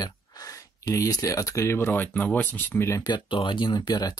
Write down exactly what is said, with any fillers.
Или если откалибровать на восемьдесят миллиампер, то один ампер это